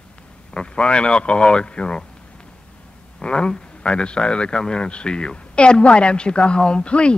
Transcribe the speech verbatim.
A fine alcoholic funeral. And then I decided to come here and see you. Ed, why don't you go home, please?